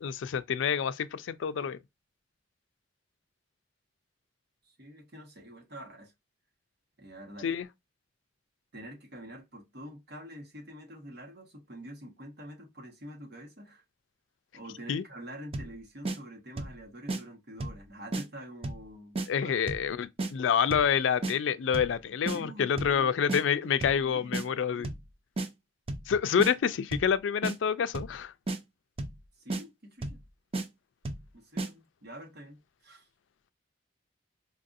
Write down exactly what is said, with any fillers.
Un sesenta y nueve coma seis por ciento votó lo mismo. Sí, es que no sé, igual estaba raro eso. Eh, a ver, dale. Sí, Tener que caminar por todo un cable de siete metros de largo suspendido cincuenta metros por encima de tu cabeza. O tener que sí. hablar en televisión sobre temas aleatorios durante dos horas. Nada, está como... Es que, no, lo de la tele, lo de la tele, Sí, porque el pues, otro, imagínate, me, me caigo, me muero así. Su- Súper específica la primera en todo caso. sí, qué chucha. No sé, ya ahora está bien.